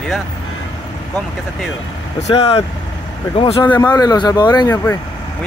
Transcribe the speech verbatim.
¿Cómo? ¿Qué sentido? O sea, ¿cómo son de amables los salvadoreños, pues?